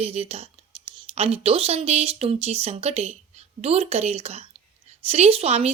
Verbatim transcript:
देतात आणि तो संदेश तुमची संकटे दूर करेल का? श्री स्वामी